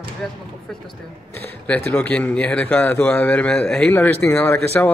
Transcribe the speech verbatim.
Við ætlum að fá fullt af stigum. Rétt í lokin, ég heyrði hvað að þú hefði verið með heilarhristing, það var ekki að sjá